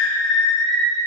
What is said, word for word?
(no speech)